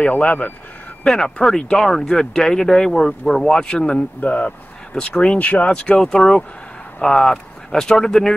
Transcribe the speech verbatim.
eleventh. Been a pretty darn good day today. We're, we're watching the, the, the screenshots go through. Uh, I started the new